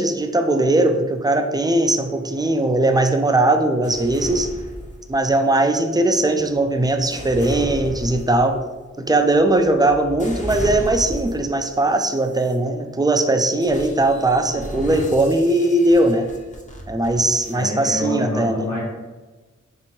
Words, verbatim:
de tabuleiro, porque o cara pensa um pouquinho, ele é mais demorado às vezes, mas é o mais interessante, os movimentos diferentes e tal, porque a dama eu jogava muito, mas é mais simples, mais fácil até, né? Pula as pecinhas ali e tal, passa, pula e come e deu, né? É mais, mais facinho até, né?